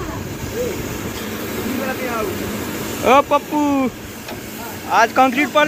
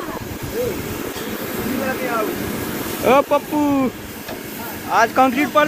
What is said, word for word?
ओ पप्पू आज कंक्रीट पर